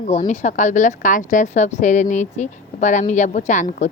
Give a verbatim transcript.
আমি সকালবেলা কাজ টাজ সব সেরে নিয়েছি, এবার আমি যাব চান করতে।